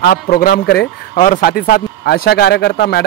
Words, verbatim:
आप प्रोग्राम करें और साथ ही साथ आशा कार्यकर्ता मैडम